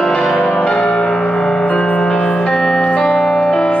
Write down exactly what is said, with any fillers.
(no speech)